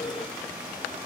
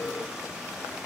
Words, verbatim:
(no speech)